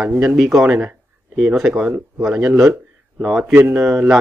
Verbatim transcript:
nhân bi con này này thì nó sẽ có gọi là nhân lớn, nó chuyên làm